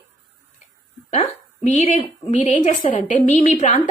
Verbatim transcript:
మీరే మీరేం చేస్తారంటే మీ మీ ప్రాంతం